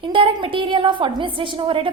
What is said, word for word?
Indirect material of administration overhead